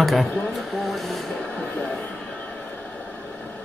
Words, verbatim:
Okay.